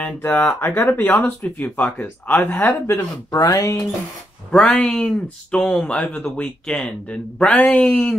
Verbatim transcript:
And uh, I gotta be honest with you fuckers, I've had a bit of a brain, brainstorm over the weekend, and brain